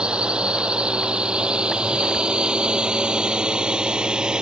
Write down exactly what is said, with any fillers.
(no speech)